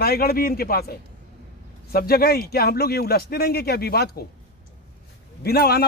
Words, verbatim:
रायगढ़ भी इनके पास है, सब जगह ही। क्या हम लोग ये उलझते रहेंगे क्या विवाद को बिना